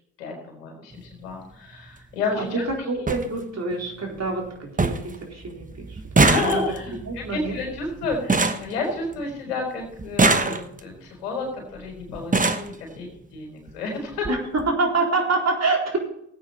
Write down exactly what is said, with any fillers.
пять, по-моему, семьдесят два. Я очень часто... Как ты себя чувствуешь, когда вот тебе такие сообщения пишут? Как я себя чувствую? Я чувствую себя как психолог, который не получил ни копейки денег за это.